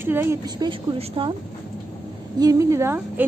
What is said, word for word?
üç lira yetmiş beş kuruştan yirmi lira